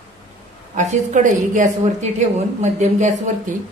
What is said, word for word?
अशीच कढई गॅसवरती ठेवून मध्यम गॅसवरती